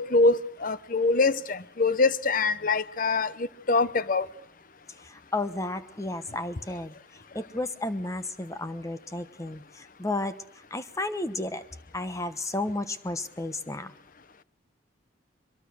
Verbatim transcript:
close uh, closest closest and like uh, you talked about. Oh, that, yes, I did. It was a massive undertaking, but I finally did it. I have so much more space now.